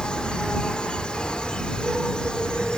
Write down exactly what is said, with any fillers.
(no speech)